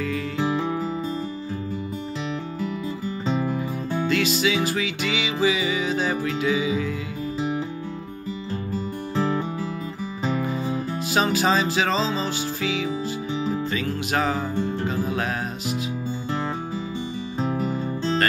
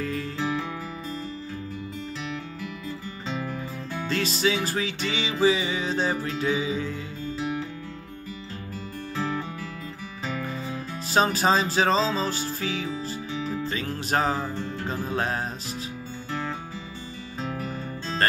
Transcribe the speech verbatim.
These things we deal with every day. Sometimes it almost feels that things are gonna last.